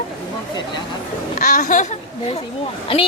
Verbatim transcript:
ม่วงเสร็จแล้วครับอ่าหมูสีม่วงอันนี้